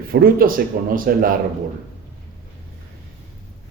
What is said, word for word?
fruto se conoce el árbol.